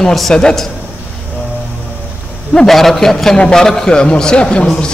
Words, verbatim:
أنور السادات مبارك، après Moubarak Morsi, après Morsi.